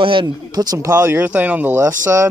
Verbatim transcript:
Go ahead and put some polyurethane on the left side.